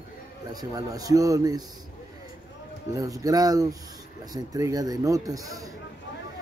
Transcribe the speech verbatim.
las evaluaciones, los grados, las entregas de notas.